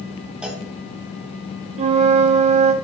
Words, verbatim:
(no speech)